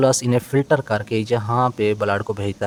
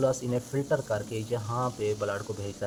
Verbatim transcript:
Plus इन्हें filter करके जहाँ पे ब्लड को भेजता है।